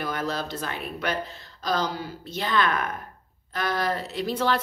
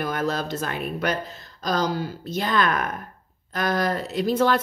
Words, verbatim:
know, I love designing, but um, yeah, uh, it means a lot